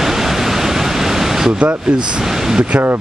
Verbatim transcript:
So that is the caravan.